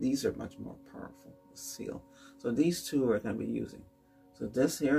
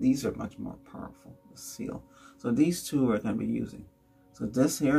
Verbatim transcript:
These are much more powerful, the seal. So these two are going to be using. So this here